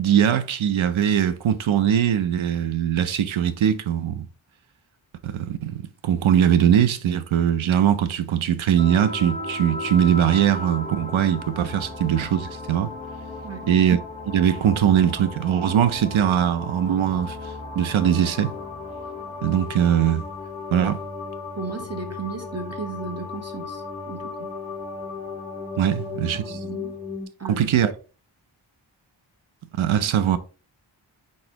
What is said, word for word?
d'I A qui avait contourné les- la sécurité qu'on euh, qu'on qu'on lui avait donnée. C'est-à-dire que généralement, quand tu, quand tu crées une I A, tu, tu, tu mets des barrières euh, comme quoi il ne peut pas faire ce type de choses, et cetera. Ouais. Et euh, il avait contourné le truc. Heureusement que c'était un, un moment de faire des essais. Donc euh, voilà. Pour moi, c'est les prémices de prise de conscience, en tout Ouais, je- cas. Ouais. compliqué à, à- à savoir.